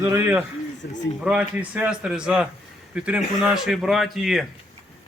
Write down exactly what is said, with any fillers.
Дорогі браті і сестри, за підтримку нашої братії